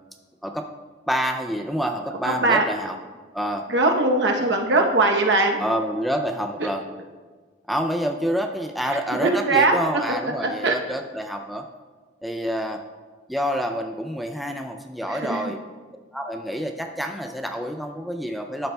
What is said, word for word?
Ở cấp ba hay gì đúng rồi, hồi cấp Ủa, cấp ba mình rớt ba? đại học. Ờ. Rớt luôn hả? Sao bạn rớt hoài vậy bạn? Ờ, mình rớt đại học một lần. À, hông, nãy giờ chưa rớt cái gì à, à, rớt tốt nghiệp, đúng Ráo. hông? À, đúng rồi, vậy rớt rớt đại học nữa. Thì, à, do là mình cũng mười hai năm học sinh giỏi rồi, ba mẹ mình nghĩ là chắc chắn là sẽ đậu chứ không có cái gì mà phải lo.